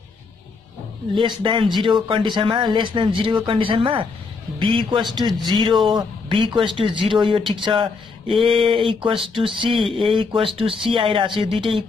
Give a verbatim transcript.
less than zero को कन्डिसनमा less than zero को कन्डिसनमा b equals to zero b equals to zero यो ठीक छ a equals to c a equals to c आइराछ यो दुईटै